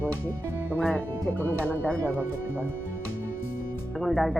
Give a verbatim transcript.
করেছি, তোমরা যে কোনো দানার ডাল ব্যবহার করতে পারো। এখন ডালটা